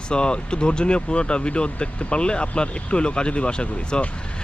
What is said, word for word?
So একটু ধৈর্য নিয়ে পুরোটা ভিডিও দেখতে পারলে আপনার একটু হলেও কাজে দিবে আশা করি। সো